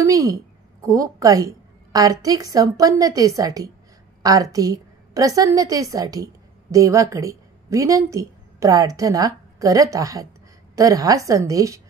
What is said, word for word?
तुम्हीही खूप काही आर्थिक संपन्नतेसाठी, आर्थिक प्रसन्नतेसाठी देवाकडे विनंती प्रार्थना करत आहात, तर हा संदेश